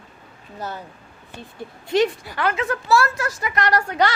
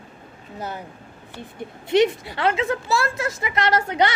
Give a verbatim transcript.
Nein. fünfzig, fünfzig, আমাদের কাছে পঞ্চাশ টাকা আছে গা।